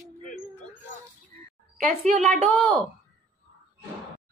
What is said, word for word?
कैसी हो लाडो?